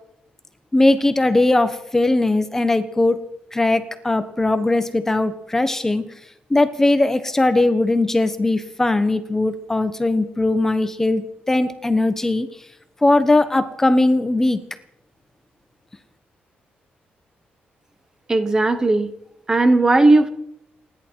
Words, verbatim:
Make it a day of wellness, and I could track our progress without rushing. That way, the extra day wouldn't just be fun, it would also improve my health and energy for the upcoming week. Exactly. And while you